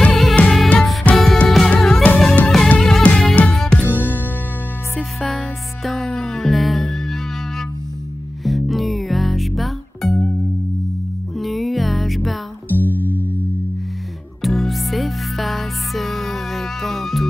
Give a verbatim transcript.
s'efface dans l'air. Nuage bas, nuage bas, tout s'efface, répand tout.